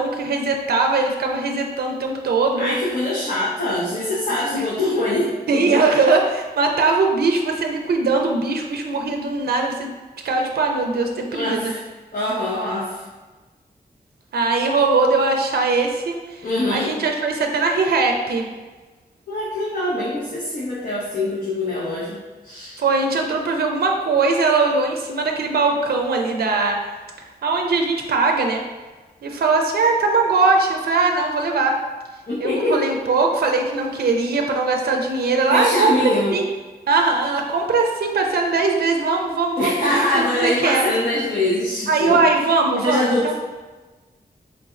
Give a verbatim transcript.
que resetava, ele ficava resetando o tempo todo. Ai, que coisa chata, desnecessário esse botão aí. E matava o bicho, você ali cuidando do bicho, o bicho morria do nada, você ficava tipo, ai meu Deus, deprimida. Aham. Aí rolou de eu achar esse, uhum. A gente achou esse até na ReHap. Ah, que legal, bem acessível até assim, eu digo, né, loja. Foi, a gente entrou pra ver alguma coisa, ela olhou em cima daquele balcão ali da... aonde a gente paga, né? E falou assim, ah, Tamagotchi. Eu falei, ah, não, vou levar. Eu enrolei um pouco, falei que não queria pra não gastar o dinheiro. Ela, ah, ela compra assim, parcela dez vezes, vamos, vamos, vamos. Ah, não, é parcela dez vezes. Aí eu, ai, vamos, vamos.